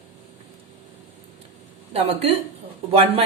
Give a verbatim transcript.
நமக்கு one